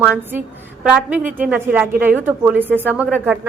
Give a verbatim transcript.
માનસિક પ્રાથમિક રીતે નથી લાગી રહ્યું તો પોલીસે સમગ્ર ઘટના